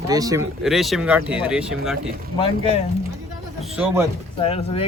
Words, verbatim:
रेशीम रेशीम गाठी रेशीम गाठी मग काय सोबत